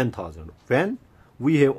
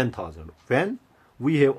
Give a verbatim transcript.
ten thousand. When we have